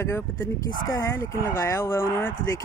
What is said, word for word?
पता नहीं किसका है, लेकिन लगाया हुआ है उन्होंने, तो देखिए